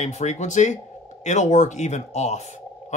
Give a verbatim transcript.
frequency, it'll work even off.